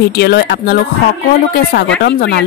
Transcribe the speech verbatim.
ভিডিঅ'লৈ আপোনালোক সকলোকে স্বাগতম জনালো।